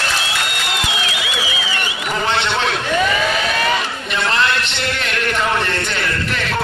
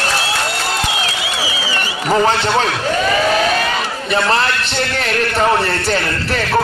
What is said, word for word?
Mwache boy. Nyamaji chenge ile tauni ya itene.